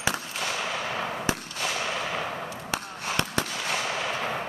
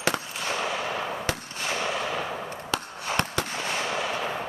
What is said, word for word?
(no speech)